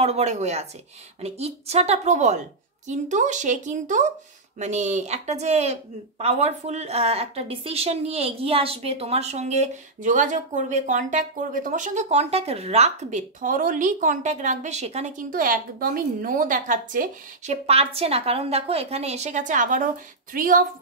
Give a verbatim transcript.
নড়বড়ে হয়ে আছে, মানে ইচ্ছাটা প্রবল, কিন্তু সে কিন্তু মানে একটা যে পাওয়ারফুল একটা ডিসিশন নিয়ে এগিয়ে আসবে, তোমার সঙ্গে যোগাযোগ করবে, কন্ট্যাক্ট করবে, তোমার সঙ্গে কন্ট্যাক্ট রাখবে, থরলি কন্ট্যাক্ট রাখবে, সেখানে কিন্তু একদমই নো দেখাচ্ছে, সে পারছে না। কারণ দেখো এখানে এসে গেছে আবারও থ্রি অফ